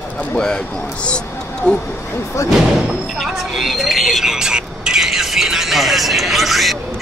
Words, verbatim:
That boy going stupid. Hey, fuck it.